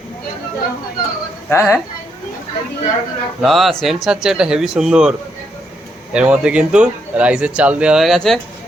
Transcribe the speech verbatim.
হ্যাঁ হ্যাঁ না সেন্ট ছাড়ছে, এটা হেভি সুন্দর। এর মধ্যে কিন্তু রাইসের চাল দেওয়া হয়ে গেছে,